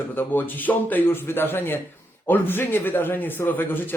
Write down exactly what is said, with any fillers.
To było dziesiąte już wydarzenie, olbrzymie wydarzenie surowego życia